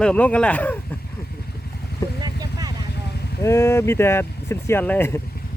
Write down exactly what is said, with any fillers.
เติมลงกันแล้วคุณนักจะป้าด่าลองเออมีแต่เสียนๆเลย